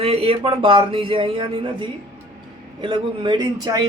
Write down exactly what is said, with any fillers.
એ પણ બહારની છે, અહીંયાની નથી. એ લગભગ મેડ ઇન ચાઇના